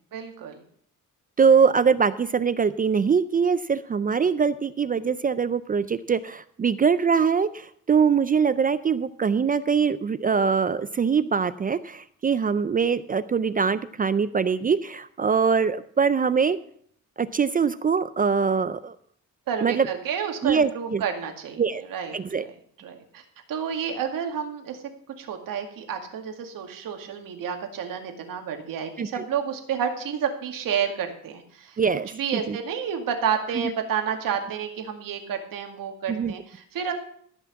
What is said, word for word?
तो अगर बाकी सब ने गलती नहीं की है, सिर्फ़ हमारी गलती की वजह से अगर वो प्रोजेक्ट बिगड़ रहा है, तो मुझे लग रहा है कि वो कहीं न कहीं र अ, सही बात है कि हमें अ, थोड़ी डाँट खानी पड़ेगी और पर हमें अच्छे से उसको अ, सर्वे मतलब करके उसको यस, इम्प्रूव यस, करना चाहिए। Yes, right, exact right, right. तो ये अगर हम ऐसे कुछ होता है कि आजकल जैसे सो, सोशल मीडिया का चलन इतना बढ़ गया है कि सब लोग उस पे हर चीज अपनी शेयर करते हैं। कुछ यस। भी हुँ, हुँ। ऐसे नहीं बताते हुँ, हैं, हुँ। बताना चाहते हैं कि हम ये करते हैं, वो हुँ, करते हैं। हुँ। फिर